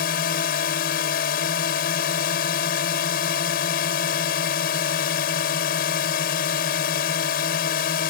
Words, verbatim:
(no speech)